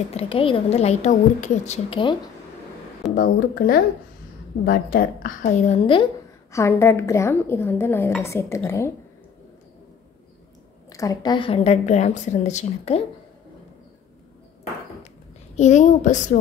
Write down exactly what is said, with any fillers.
சேர்த்துருக்கேன். இதை வந்து லைட்டாக உருக்கி வச்சுருக்கேன். உருக்குன பட்டர் இது வந்து ஹண்ட்ரட் கிராம். இது வந்து நான் இதில் சேர்த்துக்கிறேன். கரெக்டாக ஹண்ட்ரட் கிராம்ஸ் இருந்துச்சு எனக்கு. இதையும் இப்போ ஸ்லோ